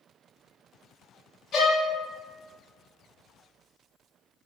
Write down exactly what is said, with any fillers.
(no speech)